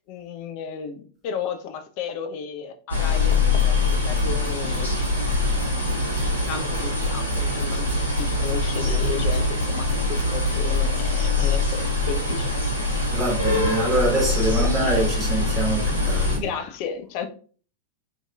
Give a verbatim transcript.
Mhmm, però insomma spero che avrai tanto tempo insomma di conoscere gente insomma che purtroppo non è semplice. Va bene, allora adesso devo andare, ci sentiamo più tardi. Grazie, cia